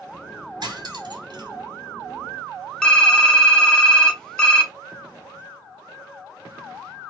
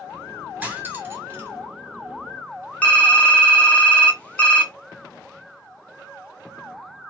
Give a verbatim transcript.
(no speech)